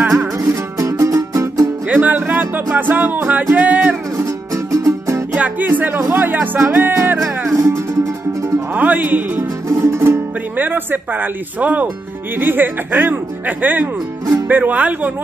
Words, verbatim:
Qué mal rato pasamos ayer y aquí se los voy a saber. Ay, primero se paralizó y dije, ejem, ejem, pero algo no